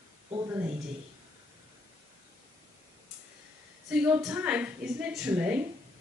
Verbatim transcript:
or the lady. So your tag is literally